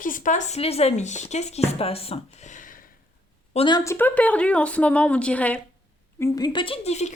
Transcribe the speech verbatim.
qui se passe, les amis? Qu'est-ce qui se passe? On est un petit peu perdu en ce moment, on dirait. Une, une petite difficulté.